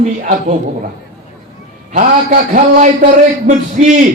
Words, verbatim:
Mi atau orang. Haka kalai tarik meski